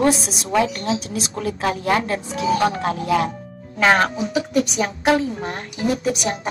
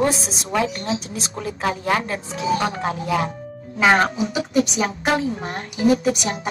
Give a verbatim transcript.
sesuai dengan jenis kulit kalian dan skin tone kalian. Nah, untuk tips yang kelima, ini tips yang